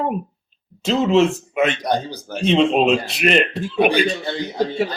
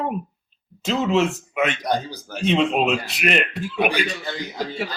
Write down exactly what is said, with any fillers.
dude was like, uh, he was nice. He was legit. Yeah. Like, I mean, I mean, I